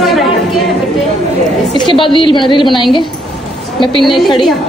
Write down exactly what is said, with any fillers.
इसके बाद रील बना रील बनाएंगे। मैं पिन्ने खड़ी